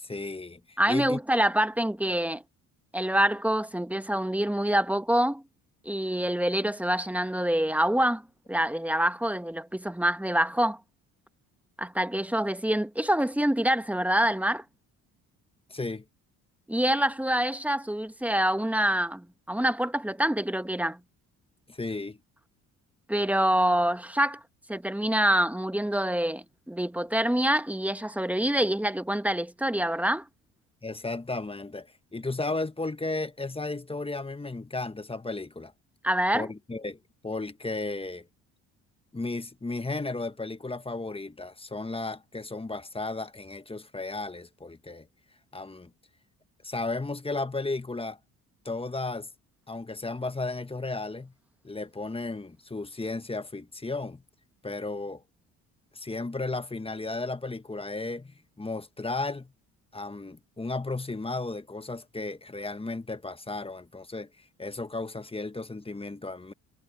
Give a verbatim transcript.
Sí. A mí me Y, y- gusta la parte en que el barco se empieza a hundir muy de a poco y el velero se va llenando de agua de a- desde abajo, desde los pisos más debajo, hasta que ellos deciden, ellos deciden tirarse, ¿verdad?, al mar. sí, Y él la ayuda a ella a subirse a una, a una puerta flotante, creo que era. sí. Pero Jack se termina muriendo de, de hipotermia y ella sobrevive y es la que cuenta la historia, ¿verdad? Exactamente. Y tú sabes por qué esa historia a mí me encanta, esa película. A ver. Porque, porque mis, mi género de película favorita son las que son basadas en hechos reales, porque am, sabemos que la película, todas, aunque sean basadas en hechos reales, le ponen su ciencia ficción, pero siempre la finalidad de la película es mostrar am, un aproximado de cosas que realmente pasaron. Entonces, eso causa cierto sentimiento a mí.